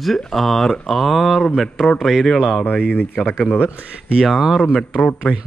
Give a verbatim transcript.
അഞ്ച് ആറ് ആറ് മെട്രോ ട്രെയിനുകളാണ് ഈ കിടക്കുന്നത്. ഈ ആറ് മെട്രോ ട്രെയിൻ